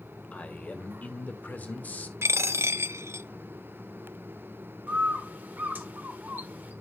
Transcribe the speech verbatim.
I am in the presence